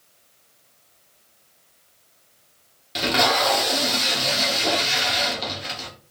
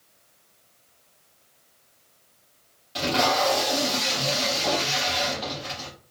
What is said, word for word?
(no speech)